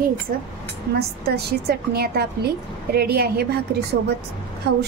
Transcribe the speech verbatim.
घ्यायचं. मस्त अशी चटणी आता आपली रेडी आहे. भाकरी सोबत खाऊ